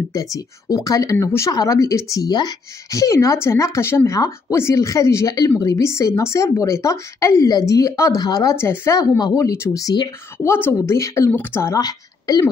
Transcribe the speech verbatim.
مدته، وقال أنه شعر بالارتياح حين تناقش مع وزير الخارجية المغربي السيد نصير بوريطة الذي أظهر تفاهمه لتوسيع وتوضيح المقترح المغربي.